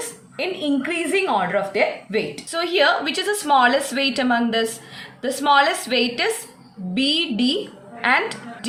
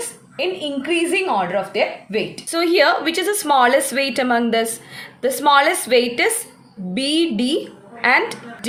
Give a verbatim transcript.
in increasing order of their weight. So here, which is the smallest weight among this? The smallest weight is B, D and D.